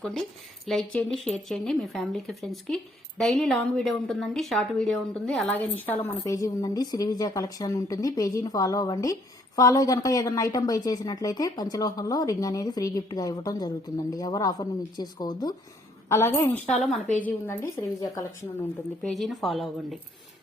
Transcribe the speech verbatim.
చేసుకోండి, లైక్ చేయండి, షేర్ చేయండి మీ ఫ్యామిలీకి ఫ్రెండ్స్కి. డైలీ లాంగ్ వీడియో ఉంటుందండి, షార్ట్ వీడియో ఉంటుంది. అలాగే ఇన్స్టాలో మన పేజీ ఉందండి, శ్రీ విజయ కలెక్షన్ ఉంటుంది. పేజీని ఫాలో అవ్వండి. ఫాలో కనుక ఏదైనా ఐటమ్ బై చేసినట్లయితే పంచలోహంలో రింగ్ అనేది ఫ్రీ గిఫ్ట్గా ఇవ్వడం జరుగుతుందండి. ఎవరు ఆఫర్ని మిస్ చేసుకోవద్దు. అలాగే ఇన్స్టాలో మన పేజీ ఉందండి, శ్రీ విజయ కలెక్షన్ ఉంటుంది. పేజీని ఫాలో అవ్వండి.